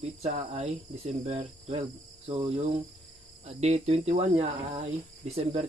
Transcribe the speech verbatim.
pizza ay December twelve. So yung uh, day twenty-one niya ay December